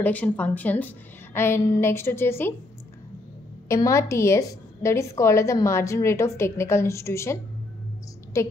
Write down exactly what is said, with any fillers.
Production functions. And next వచ్చేసి MRTS, that is called as the margin rate of technical institution.